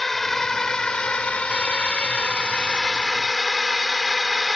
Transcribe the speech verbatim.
(no speech)